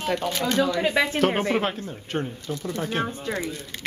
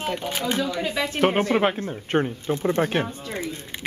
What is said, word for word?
Oh, don't put it back in don't, there. Don't put it back in there, Journey. Don't put it back in. Now it's dirty.